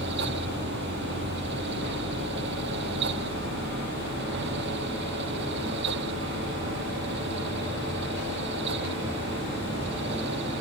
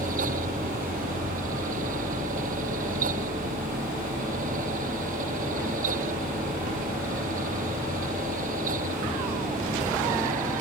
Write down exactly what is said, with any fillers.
(no speech)